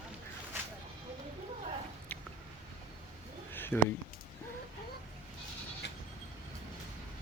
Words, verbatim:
Şöyle